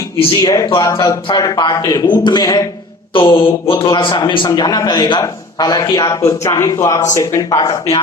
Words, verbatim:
Easy है, तो आपका थर्ड पार्ट रूट में है, तो वो थोड़ा सा हमें समझाना पड़ेगा। हालांकि आप चाहें तो आप सेकंड पार्ट अपने आप